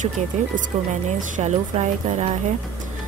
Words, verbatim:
चुके थे उसको मैंने शैलो फ्राई करा है।